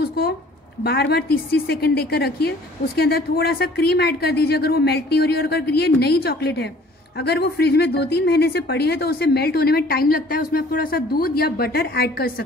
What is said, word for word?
उसको बार बार तीस तीस सेकंड देकर रखिए। उसके अंदर थोड़ा सा क्रीम ऐड कर दीजिए अगर वो मेल्ट नहीं हो रही है। और अगर ये नई चॉकलेट है, अगर वो फ्रिज में दो तीन महीने से पड़ी है तो उसे मेल्ट होने में टाइम लगता है, उसमें आप थोड़ा सा दूध या बटर ऐड कर सकते हैं।